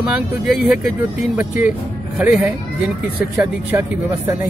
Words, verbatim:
मांग तो यही है कि जो तीन बच्चे खड़े हैं जिनकी शिक्षा दीक्षा की व्यवस्था नहीं